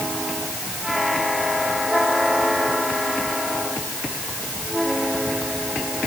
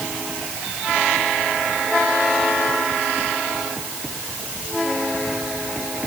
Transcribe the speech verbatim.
(no speech)